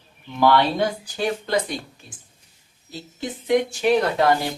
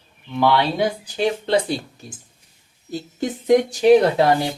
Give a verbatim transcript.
minus छः plus इक्कीस, इक्कीस से छः घटाने